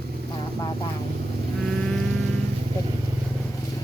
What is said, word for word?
บาดาลอืม